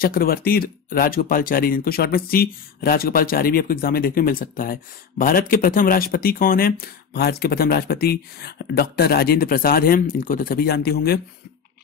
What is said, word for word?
चक्रवर्ती राजगोपालाचारी, जिनको शॉर्ट में सी राजगोपालाचारी भी आपको एग्जाम में देखने मिल सकता है। भारत के प्रथम राष्ट्रपति कौन है? भारत के प्रथम राष्ट्रपति डॉक्टर राजेंद्र प्रसाद हैं, इनको तो सभी जानते होंगे।